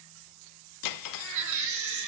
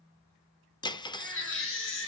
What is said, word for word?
(no speech)